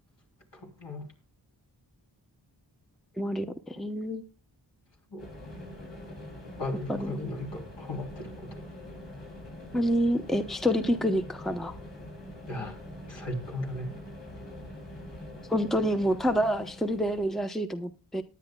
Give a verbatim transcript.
困るよね。あ、他に何かハマってること。何、え、一人ピクニックかな。いや、最高だね。本当にもうただ一人でレジャーシート持って